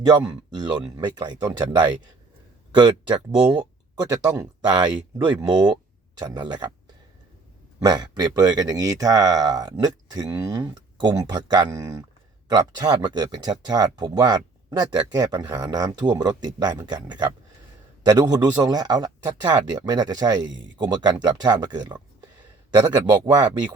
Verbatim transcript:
ย่อมหล่นไม่ไกลต้นฉันใดเกิดจากโม้ก็จะต้องตายด้วยโม้ฉันนั้นแหละครับแม่เปรียบเปรยกันอย่างนี้ถ้านึกถึงกุมภกันกลับชาติมาเกิดเป็นชาติชาติผมว่าน่าจะแก้ปัญหาน้ำท่วมรถติดได้เหมือนกันนะครับแต่ดูหุ่นดูทรงแล้วเอาละชาติชาติเนี่ยไม่น่าจะใช่กุมภกันกลับชาติมาเกิดหรอกแต่ถ้าเกิดบอกว่ามี